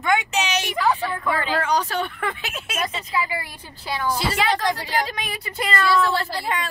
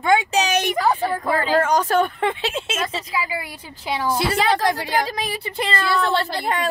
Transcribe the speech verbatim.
birthday. And she's also recording. We're also Go subscribe to our YouTube channel. She doesn't yeah, go subscribe to my YouTube channel. She doesn't watch my YouTube channel.